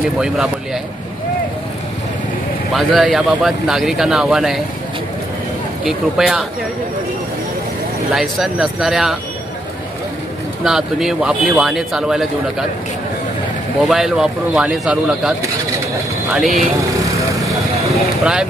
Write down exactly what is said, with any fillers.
मोहीम राबवली आहे। माझं याबाबत नागरिकांना आव्हान आहे की कृपया लायसन नसणाऱ्यांना तुम्ही आपली वाहने चालवायला देऊ नका, मोबाईल वापरून वाहने चालवू नका आणि प्राय